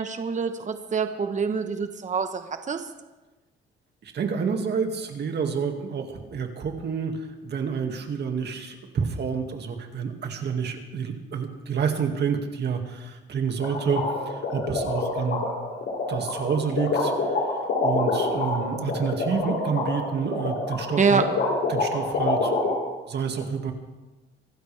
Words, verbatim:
Schule trotz der Probleme, die du zu Hause hattest? Ich denke einerseits, Lehrer sollten auch eher gucken, wenn ein Schüler nicht performt, also wenn ein Schüler nicht die, äh, die Leistung bringt, die er bringen sollte, ob es auch an das Zuhause liegt und ähm, Alternativen anbieten, äh, den Stoff, Ja. den Stoff halt, sei es auch über